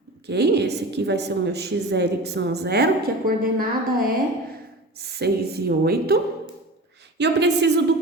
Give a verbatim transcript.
ok? Esse aqui vai ser o meu x zero, y zero, que a coordenada é seis e oito. E eu preciso do